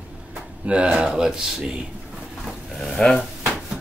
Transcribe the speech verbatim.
Now, let's see. Uh-huh.